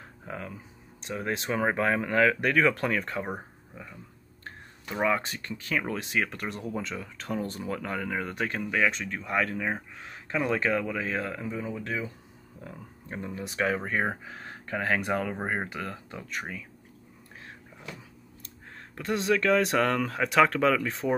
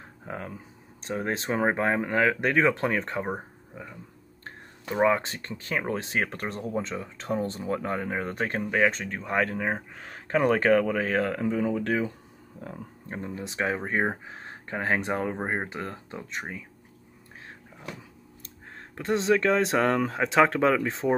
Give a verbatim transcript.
Um, so they swim right by them, and I, they do have plenty of cover. Um, the rocks, you can, can't really see it, but there's a whole bunch of tunnels and whatnot in there that they can they actually do hide in there, kind of like uh, what a uh, mbuna would do. Um, and then this guy over here kind of hangs out over here at the, the tree. Um, but this is it, guys. Um, I've talked about it before.